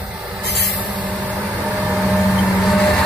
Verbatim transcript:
(no speech)